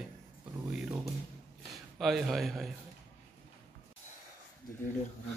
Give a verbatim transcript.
पर वही रोक नहीं। हाय हाय हाय